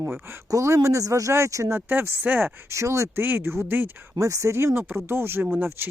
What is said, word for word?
Коли ми, незважаючи на те все, що летить, гудить, ми все рівно продовжуємо навчання.